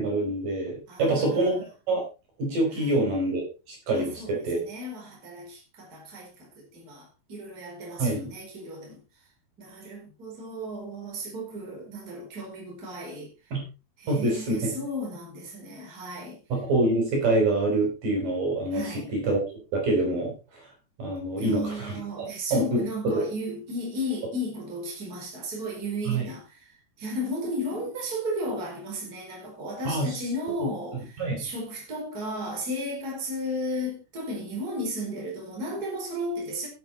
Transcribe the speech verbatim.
なるんで、やっぱそこのが一応企業なんで、しっかりしそうてて、ですね。まあ、働き方改革って今、いろいろやってまはい。すよね、企業でも。なるほど。わあすごく、なんだろう、興味深い。そうですへえ、ね。そうなんですね。はい。まあ、こういう世界があるっていうのを、あの、知ってはい。いただくだけでも、あの、いいいやのかなー、え、と思そう、なんか、うんですけど、ゆ、いい、いい、いいことを聞きました。すごい有意はい。義な。いや、でも本当にいろんな職業がありますね。なんかこう、私ああ、たちそうですのね。はい。食とか生活、特に日本に住んでるともう何でも揃っててす